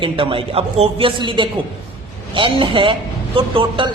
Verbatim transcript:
Term आएगी। अब obviously देखो n है तो टोटल